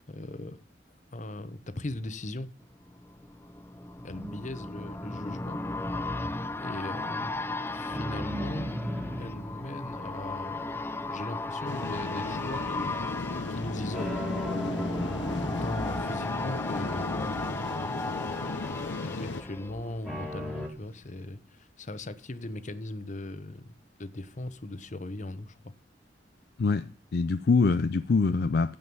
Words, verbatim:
euh, un, ta prise de décision, elle biaise le, le jugement. Et euh, finalement, elle mène à, j'ai l'impression, des, des choix qui nous isolent physiquement, intellectuellement ou mentalement, tu vois. C'est, ça, ça active des mécanismes de, de défense ou de survie en nous, je crois. Ouais, et du coup, euh, du coup euh, bah,